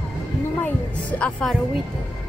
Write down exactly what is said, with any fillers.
No meio, a Fara Wita.